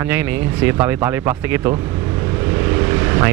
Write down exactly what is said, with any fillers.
ini si tali-tali plastik itu. Nah